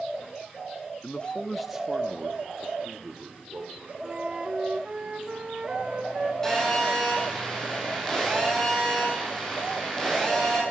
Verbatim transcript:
In the forests far north, a cool river flowed proudly.